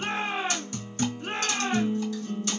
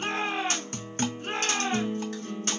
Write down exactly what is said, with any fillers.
(no speech)